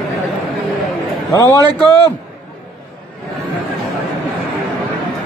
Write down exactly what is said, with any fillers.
Assalamualaikum.